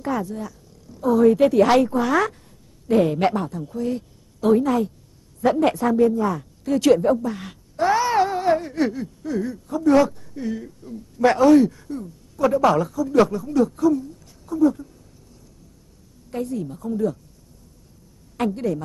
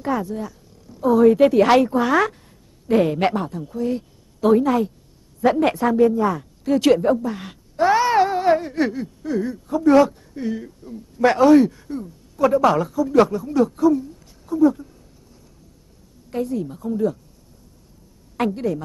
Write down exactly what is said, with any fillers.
Cả rồi ạ. Ôi thế thì hay quá. Để mẹ bảo thằng Khuê tối nay dẫn mẹ sang bên nhà thưa chuyện với ông bà. Không được. Mẹ ơi, con đã bảo là không được là không được. Không, không được. Cái gì mà không được? Anh cứ để mà